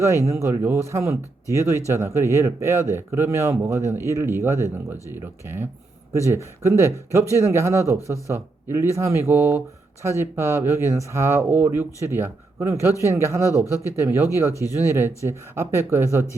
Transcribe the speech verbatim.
가 있는 걸 요 삼은 뒤에도 있잖아. 그래 얘를 빼야 돼. 그러면 뭐가 되는? 일, 이가 되는 거지. 이렇게. 그치? 근데 겹치는 게 하나도 없었어. 일, 이, 삼이고 차집합 여기는 사, 오, 육, 칠이야. 그러면 겹치는 게 하나도 없었기 때문에 여기가 기준이라 했지. 앞에 거에서